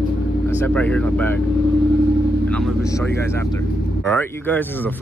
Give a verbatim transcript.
I slept right here in the back. And I'm gonna show you guys after. All right, you guys, this is the